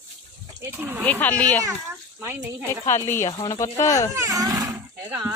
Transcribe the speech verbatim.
ਇਹ ਖਾਲੀ ਆ, ਨਹੀਂ ਨਹੀਂ ਇਹ ਖਾਲੀ ਆ ਹੁਣ ਪੁੱਤ ਹੈਗਾ।